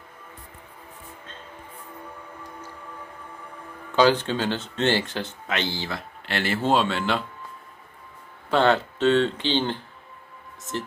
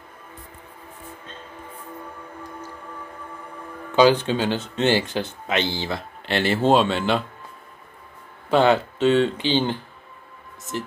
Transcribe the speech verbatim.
kahdeskymmenesyhdeksäs päivä, eli huomenna, päättyykin